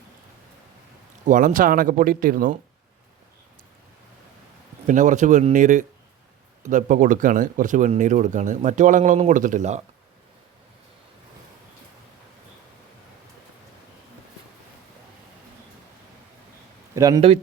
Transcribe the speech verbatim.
വളം ചാണകപ്പൊടി ഇട്ടിരുന്നു. പിന്നെ കുറച്ച് വെണ്ണീർ ഇതിപ്പോൾ കൊടുക്കുകയാണ്, കുറച്ച് വെണ്ണീർ കൊടുക്കുകയാണ്. മറ്റു വളങ്ങളൊന്നും കൊടുത്തിട്ടില്ല. രണ്ട്